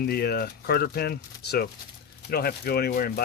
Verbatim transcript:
the uh, carter pin, so you don't have to go anywhere and buy